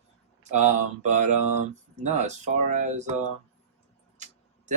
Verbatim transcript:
Um, but um, no, as far as uh,